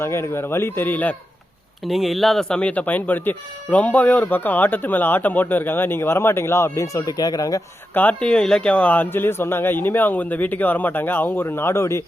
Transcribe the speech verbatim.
எனக்கு வேறு வழி தெரியல, நீங்கள் இல்லாத சமயத்தை பயன்படுத்தி ரொம்பவே ஒரு பக்கம் ஆட்டத்து மேலே ஆட்டம் போட்டுன்னு இருக்காங்க, நீங்கள் வரமாட்டிங்களா அப்படின்னு சொல்லிட்டு கேட்குறாங்க. கார்த்தியும் இலக்கியம் அஞ்சலியும் சொன்னாங்க இனிமேல் அவங்க இந்த வீட்டுக்கே வரமாட்டாங்க, அவங்க ஒரு நாடோடி,